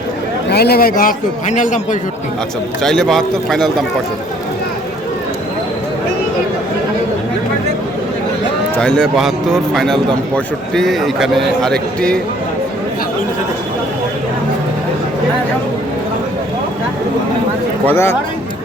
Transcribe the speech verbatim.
চাইলে ভাই বাহাত্তর, ফাইনাল দাম পঁয়ষট্টি। আচ্ছা, চাইলে বাহাত্তর, ফাইনাল দাম পঁয়ষট্টি। চাইলে বাহাত্তর, ফাইনাল দাম পঁয়ষট্টি। এইখানে আরেকটি কদা